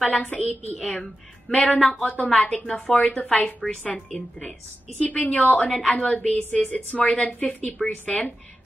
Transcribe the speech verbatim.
pa lang sa A T M, meron ng automatic na four to five percent interest. Isipin nyo, on an annual basis, it's more than fifty percent